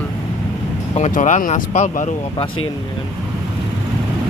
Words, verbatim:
pengecoran, ngaspal, baru operasin ya.